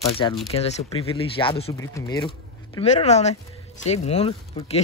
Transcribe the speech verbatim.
Rapaziada, o Luquinhas vai ser o privilegiado subir primeiro. Primeiro não, né? Segundo, porque